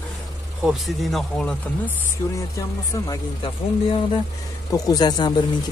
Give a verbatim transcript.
Xo'p, C D'ning holatini siz ko'rayotgan bo'lsa, magnitofon bu yoqda to'qqiz yuz sakson bir ming